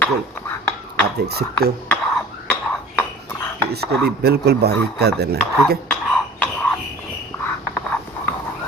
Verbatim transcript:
जो आप देख सकते हो। तो इसको भी बिल्कुल बारीक कर देना है, ठीक है।